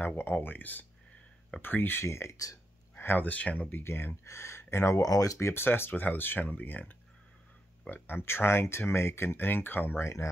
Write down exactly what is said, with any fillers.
I will always appreciate how this channel began, and I will always be obsessed with how this channel began. But I'm trying to make an income right now.